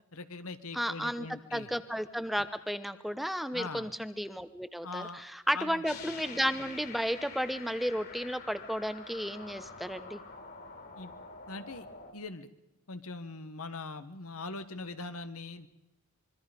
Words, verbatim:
Recognise ఆ! అంత చేయకపోయినటువంటి తగ్గ ఫలితం రాకపోయినా కూడా మీరు ఆ! కొంచెం డీమోటివేట్ అవుతారు. ఆహ్, అలా అటువంటప్పుడు మీరు దాని నుండి బయటపడి మళ్ళీ రొటీన్‌లో పడిపోవడానికి ఏం జేస్తారండి? ఇప్ అంటే ఇదేనండి. కొంచెం మన ఆలోచన విధానాన్ని